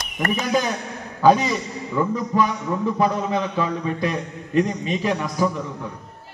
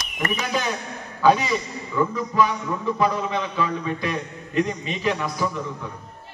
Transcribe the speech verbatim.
ఎందుకంటే అది రెండు రెండు పడవల మీద కాళ్ళు పెట్టే ఇది మీకే నష్టం జరుగుతుంది.